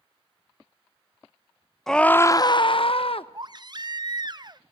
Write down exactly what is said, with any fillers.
Ah!